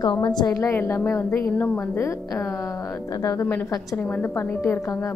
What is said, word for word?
Government சைடில் எல்லாமே வந்து இன்னும் வந்து அதாவது மேனுஃபேக்சரிங் வந்து பண்ணிகிட்டே இருக்காங்க.